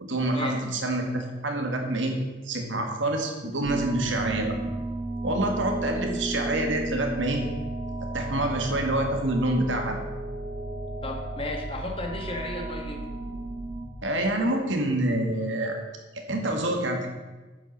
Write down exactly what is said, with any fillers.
وتقوم حاطط السمنة كده في الحلة لغاية ما إيه تسيح معاك خالص، وتقوم نازل بالشعرية بقى، والله تقعد تقلب في الشعرية ديت لغاية ما إيه تحمر شوية اللي هو تاخد اللون بتاعها. طب ماشي، أحط قد إيه شعرية طيب؟ يعني ممكن أنت وذوقك يعني.